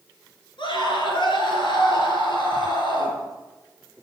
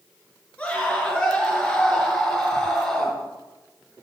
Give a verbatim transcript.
(no speech)